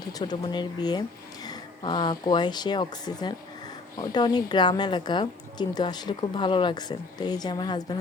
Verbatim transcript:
ছোটো বোনের বিয়ে কোয়াইশে অক্সিজেন, ওটা অনেক গ্রাম এলাকা কিন্তু আসলে খুব ভালো লাগছে। তো এই যে আমার হাজব্যান্ড